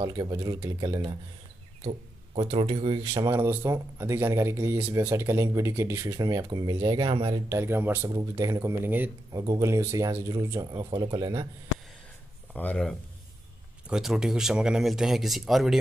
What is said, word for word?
Solve के ऊपर जरूर क्लिक कर लेना। तो कोई त्रुटि हुई क्षमा करना दोस्तों। अधिक जानकारी के लिए इस वेबसाइट का लिंक वीडियो के डिस्क्रिप्शन में आपको मिल जाएगा। हमारे टेलीग्राम व्हाट्सएप ग्रुप देखने को मिलेंगे और गूगल न्यूज़ से यहाँ से जरूर फॉलो कर लेना। और कोई त्रुटि हुई क्षमा करना। मिलते हैं किसी और वीडियो